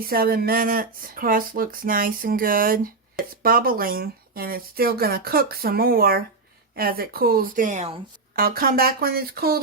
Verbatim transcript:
Seven minutes. Crust looks nice and good. It's bubbling and it's still going to cook some more as it cools down. I'll come back when it's cooled.